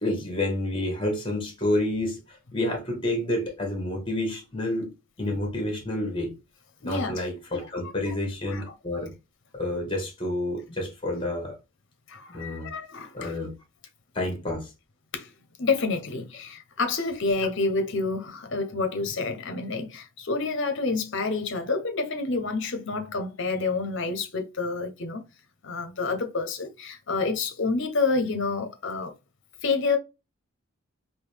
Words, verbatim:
like when we heard some stories, we have to take that as a motivational in a motivational way, not Yeah. like for comparison or uh, just to just for the uh, uh, time pass. Definitely. Absolutely, I agree with you uh, with what you said. I mean, like, stories are to inspire each other, but definitely one should not compare their own lives with the, you know, uh, the other person. Uh, it's only the, you know, uh, failure